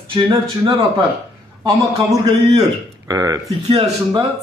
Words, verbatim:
Çiğner çiğner atar. Ama kaburgayı yer. Evet. iki yaşında